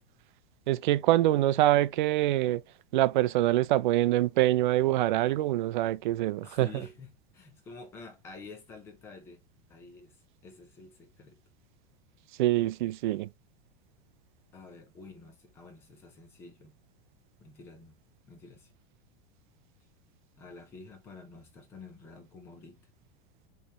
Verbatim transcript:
Es que cuando uno sabe que la persona le está poniendo empeño a dibujar algo, uno sabe que es eso. Sí, es como, ah, ahí está el detalle, ahí es, ese es el secreto. Sí, sí, sí. A ver, uy, no, este, ah, bueno, este está sencillo. Mentiras, no, mentiras, sí. A la fija para no estar tan enredado como ahorita.